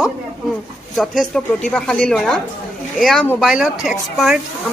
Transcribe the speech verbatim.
যথেষ্ট প্ৰতিভাশালী ল'ৰা এয়া মোবাইলত এক্সপাৰ্ট